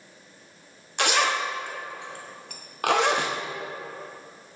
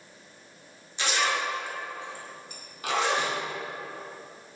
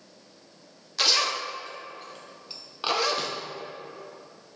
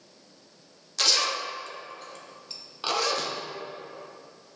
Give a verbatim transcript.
(no speech)